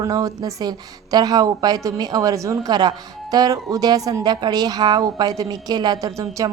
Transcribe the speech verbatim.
पूर्ण होत नसेल तर हा उपाय तुम्ही आवर्जून करा। तर उद्या संध्याकाळी हा उपाय तुम्ही केला तर तुमच्या